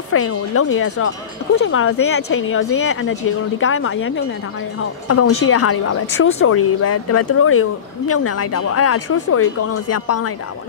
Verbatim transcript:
frame ကိုလုပ်နေရဆိုတော့အခုချိန်မှာတော့ဇင်းရဲ့အချိန်တွေရောဇင်းရဲ့ energy တွေကိုဒီကားထဲမှာအရင်မြုပ်နှံထားတယ်ဟုတ်အကုန်ရှိတဲ့ဟာတွေပါပဲ true story ပဲဒါပေမဲ့သူတို့တွေကိုမြုပ်နှံလိုက်တာပေါ့အဲ့ဒါ true story အကုန်လုံးဇင်းကပေါင်းလိုက်တာပေါ့